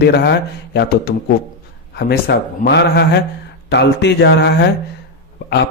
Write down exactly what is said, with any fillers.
दे रहा है या तो तुमको हमेशा घुमा रहा है, टालते जा रहा है। आप